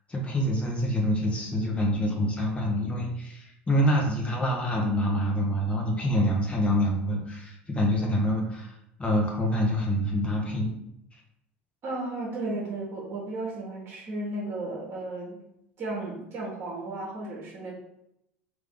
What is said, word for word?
就配着这这些东西吃，就感觉挺下饭的，因为因为辣子鸡它辣辣的、麻麻的嘛，然后你配点凉菜凉凉的，就感觉这两个呃口感就很很搭配。啊，对对对，我我比较喜欢吃那个呃酱酱黄瓜，或者是那